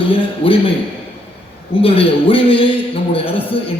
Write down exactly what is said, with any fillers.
உரிமை, உங்களுடைய உரிமையை நம்முடைய அரசு